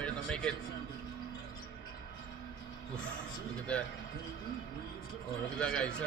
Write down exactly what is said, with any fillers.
Gonna make it. Oof, look at that. Oh, look at that guy.